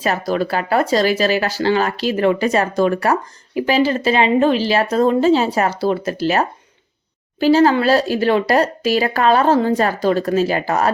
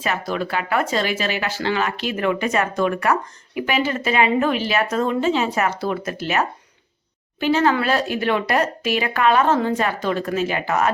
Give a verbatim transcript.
ചേർത്ത് കൊടുക്കാം കേട്ടോ. ചെറിയ ചെറിയ കഷ്ണങ്ങളാക്കി ഇതിലോട്ട് ചേർത്ത് കൊടുക്കാം. ഇപ്പം എൻ്റെ അടുത്ത് രണ്ടും ഇല്ലാത്തത് കൊണ്ട് ഞാൻ ചേർത്ത് കൊടുത്തിട്ടില്ല. പിന്നെ നമ്മൾ ഇതിലോട്ട് തീരെ കളറൊന്നും ചേർത്ത് കൊടുക്കുന്നില്ല കേട്ടോ.